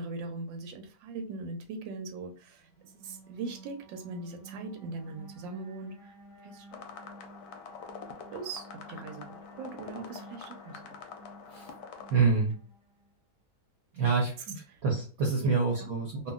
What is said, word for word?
wiederum wollen sich entfalten und entwickeln, so. Es ist wichtig, dass man in dieser Zeit, in der man dann zusammen wohnt, feststellt, ob die Reise gut wird oder ob es vielleicht doch nicht so wird. Mhm. Ja, ich das das ist mir auch so super